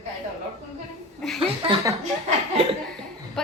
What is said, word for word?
काय